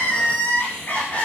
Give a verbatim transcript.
(no speech)